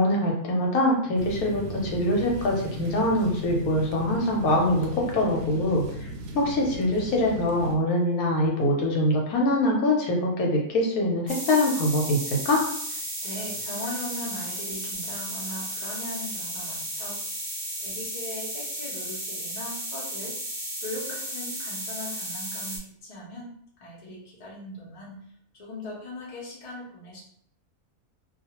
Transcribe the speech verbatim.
병원에 갈 때마다 대기실부터 진료실까지 긴장하는 모습이 보여서 항상 마음이 무겁더라고. 혹시 진료실에서 어른이나 아이 모두 좀 더 편안하고 즐겁게 느낄 수 있는 색다른 방법이 있을까? 네, 병원에 오면 아이들이 긴장하거나 불안해하는 경우가 많죠. 대기실에 색칠 놀이책이나 퍼즐, 블록 같은 간단한 장난감을 배치하면 아이들이 기다리는 동안 조금 더 편하게 시간을 보낼 수